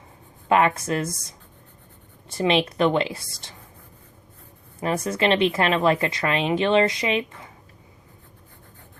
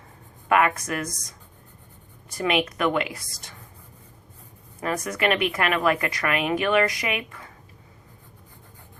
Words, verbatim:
boxes to make the waist. Now this is going to be kind of like a triangular shape.